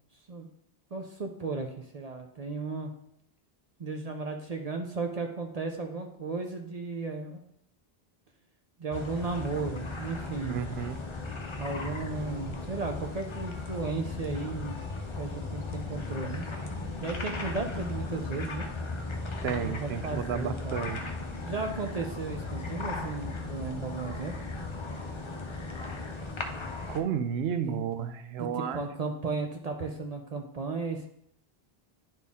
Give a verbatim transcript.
Vamos supor aqui, sei lá, tem um Dia dos Namorados chegando, só que acontece alguma coisa de, eh, de algum namoro, enfim, Uhum. algum, sei lá, qualquer influência aí que a gente não tem controle, né? Deve ter que mudar tudo muitas vezes, né? Tem, Pra tem que mudar fazer e tal. bastante. Já aconteceu isso contigo, assim, por algum exemplo? Comigo, De eu tipo, a acho. campanha, tu tá pensando na campanha,